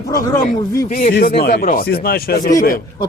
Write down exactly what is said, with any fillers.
Програму вів. Всі знають, всі знають, що я зробив.